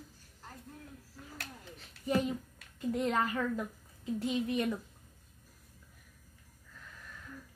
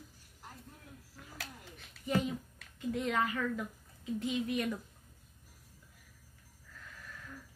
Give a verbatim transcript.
Yeah, you did. I heard the T V and the